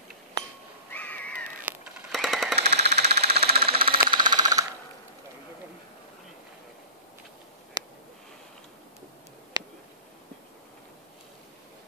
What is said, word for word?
(no speech)